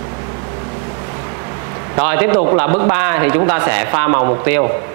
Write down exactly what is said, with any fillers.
Rồi tiếp tục là bước ba thì chúng ta sẽ pha màu mục tiêu.